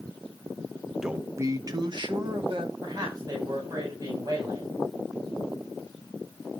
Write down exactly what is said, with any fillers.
Don't be too sure of that. Perhaps they were afraid of being waylaid.